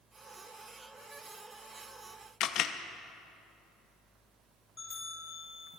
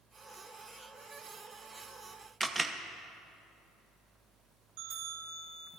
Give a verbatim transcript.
(no speech)